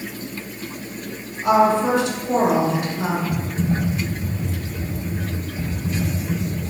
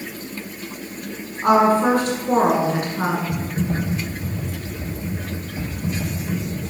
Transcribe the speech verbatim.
Our first choral had come.